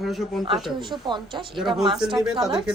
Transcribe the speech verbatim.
আঠারোশো পঞ্চাশ এটা মাস্টার্ড কালার।